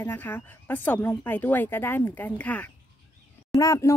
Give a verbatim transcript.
นะคะผสมลงไปด้วยก็ได้เหมือนกันค่ะสำหรับน